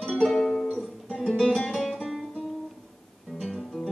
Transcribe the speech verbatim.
(no speech)